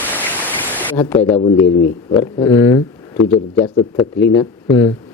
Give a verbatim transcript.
हात पाय दाबून देईल मी बरं. तू जर जास्त थकली ना